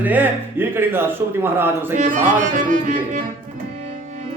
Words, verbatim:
ಈ ಕಡೆಯಿಂದ ಅಶ್ವಪತಿ ಮಹಾರಾಜನ ಸೈನ್ಯ ಸಾಲ